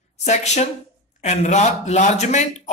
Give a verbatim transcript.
section, enlargement